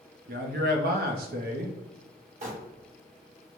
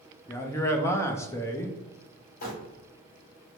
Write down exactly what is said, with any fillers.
Got here at last, eh?